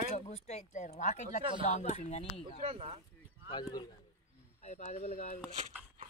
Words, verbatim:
గుస్ట్ అయితే రాకెట్ లెక్క కొద్దాం చూసింది కానీ పాసిబుల్ కాదు అది పాసిబుల్ కాదు